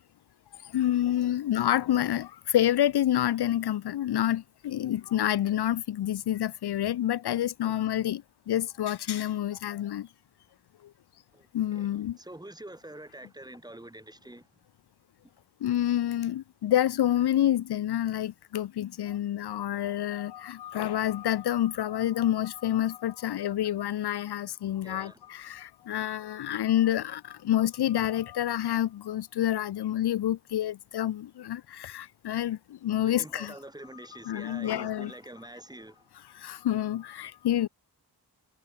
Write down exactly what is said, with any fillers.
Hmm, not my favorite is not any company. Not it's not. I did not fix this is a favorite, but I just normally just watching the movies as my. Hmm. So, who's your favorite actor in Tollywood industry? Mm, there are so many is there, na? Like Gopi Chand or uh, Prabhas. That the Prabhas is the most famous for cha- everyone. I have seen that, Yeah. uh, and uh, mostly director I have goes to the Rajamouli who creates the uh, uh, movies. Living set of the film industries. Uh, Yeah, he's yeah, been like a massive. he